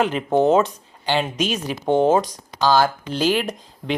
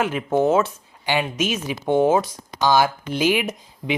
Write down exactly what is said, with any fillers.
reports, and these reports are laid